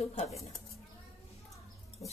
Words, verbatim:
কেউ খাবে না।